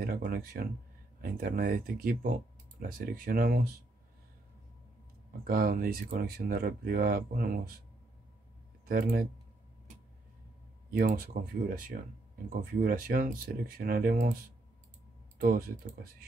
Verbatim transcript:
de la conexión a internet de este equipo. La seleccionamos. Acá donde dice conexión de red privada ponemos Ethernet y vamos a configuración. En configuración seleccionaremos todos estos casillos.